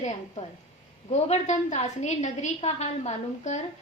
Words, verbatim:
Rank पर। गोवर्धन दास ने नगरी का हाल मालूम कर